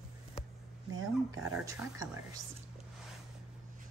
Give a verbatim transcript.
Now we've got our tricolors.